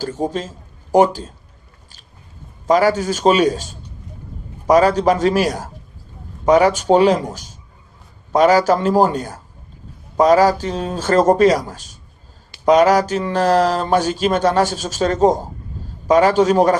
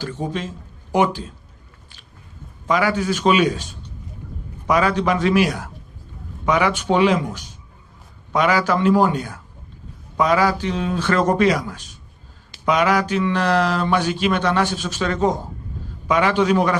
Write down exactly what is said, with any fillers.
Τρικούπη, ότι παρά τις δυσκολίες, παρά την πανδημία, παρά τους πολέμους, παρά τα μνημόνια, παρά την χρεοκοπία μας, παρά την uh, μαζική μετανάστευση στο εξωτερικό, παρά το δημογραφικό